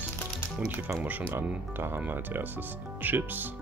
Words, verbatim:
Und hier fangen wir schon an. Da haben wir als erstes Chips.